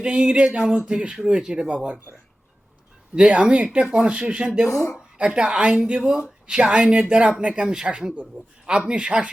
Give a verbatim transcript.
এটা ইংরেজ আমল থেকে শুরু হয়েছে এটা ব্যবহার করা, যে আমি একটা কনস্টিটিউশন দেব, একটা আইন দেব, সে আইনের দ্বারা আপনাকে আমি শাসন করব, আপনি শাসন